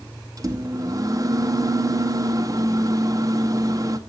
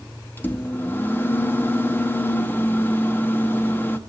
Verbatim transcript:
(no speech)